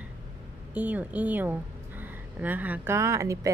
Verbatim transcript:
อิวอิวนะคะก็อันนี้เป็น